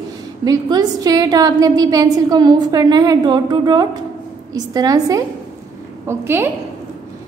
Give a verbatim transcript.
बिल्कुल स्ट्रेट आपने अपनी पेंसिल को मूव करना है, डॉट टू डॉट इस तरह से। ओके,